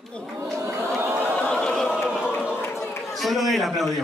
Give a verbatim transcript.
Solo él aplaudió.